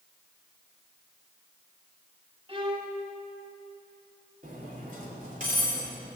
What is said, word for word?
(no speech)